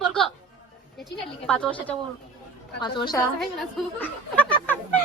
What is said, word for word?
पोरग पाच वर्षाच्या पाच वर्षा